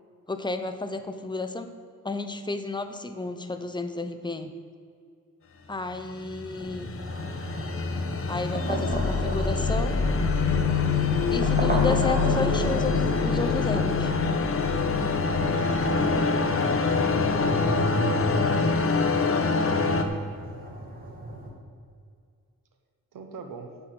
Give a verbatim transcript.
Ok, vai fazer a configuração. A gente fez em nove segundos para duzentos R P M. Aí... Aí vai fazer essa configuração. E se tudo der certo, só encher os outros, os outros erros. Então tá bom.